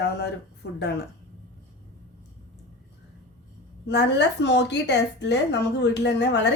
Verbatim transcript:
ആവുന്ന ഒരു ഫുഡാണ്. നല്ല സ്മോക്കി ടേസ്റ്റിൽ നമുക്ക് വീട്ടിൽ തന്നെ വളരെ